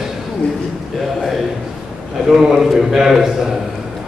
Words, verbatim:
Yeah, I, I don't want to embarrass uh,